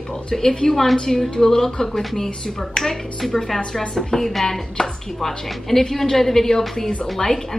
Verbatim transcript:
So if you want to do a little cook with me, super quick, super fast recipe, then just keep watching. And if you enjoyed the video, please like and